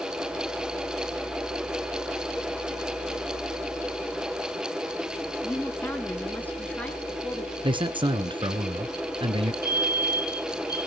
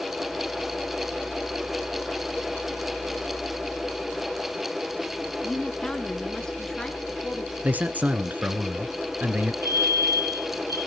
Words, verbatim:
They sat silent for a while, and then